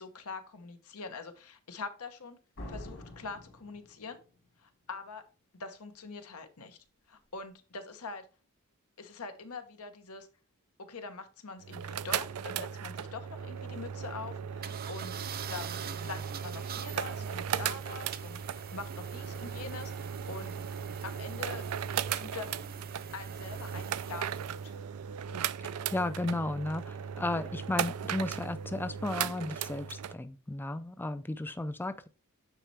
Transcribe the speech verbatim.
so klar kommunizieren. Also, ich habe da schon versucht, klar zu kommunizieren, aber das funktioniert halt nicht. Und das ist halt es ist halt immer wieder dieses: Okay, dann macht man's irgendwie doch, dann setzt man sich doch noch irgendwie die Mütze auf und dann leistet man noch hier das und die Arbeit und macht noch dies und jenes und am Ende tut das einem selber eigentlich gar nicht. Ja, genau, ne? Äh, ich meine, du musst ja erst zuerst mal auch an dich selbst denken, ne? Äh, wie du schon gesagt